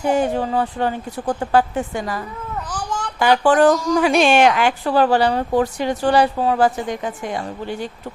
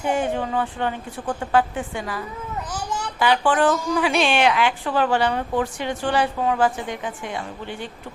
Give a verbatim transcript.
এই জন্য আসলে অনেক কিছু করতে পারতেছে না। তারপরেও মানে একশো বার বলে আমি কোর্স ছেড়ে চলে আসবো আমার বাচ্চাদের কাছে। আমি বলি যে একটু